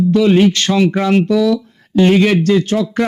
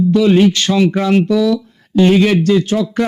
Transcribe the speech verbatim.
লীগ সংক্রান্ত লীগের যে চক্র